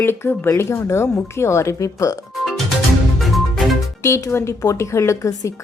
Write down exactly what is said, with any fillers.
வெளியான முக்கிய அறிவிப்பு. டி டுவெண்டி போட்டிகளுக்கு சிக்கல்